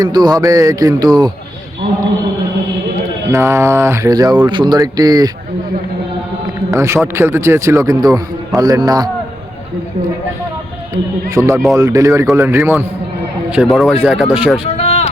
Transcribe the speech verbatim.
কিন্তু হবে কিন্তু না, রেজাউল সুন্দর একটি শট খেলতে চেয়েছিল কিন্তু পারলেন না। সুন্দর বল ডেলিভারি করলেন রিমন, সেই বড় ভাই একাদশের